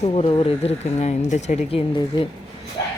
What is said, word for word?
ஒரு ஒரு இது இருக்குங்க. இந்த செடிக்கு இந்த இது